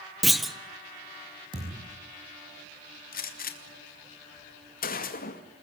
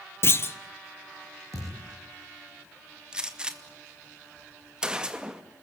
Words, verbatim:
(no speech)